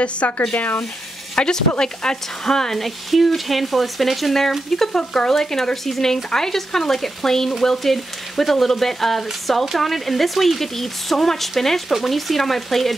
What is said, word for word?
this sucker down. I just put like a ton, a huge handful of spinach in there. You could put garlic and other seasonings. I just kind of like it plain wilted with a little bit of salt on it. And this way you get to eat so much spinach, but when you see it on my plate, it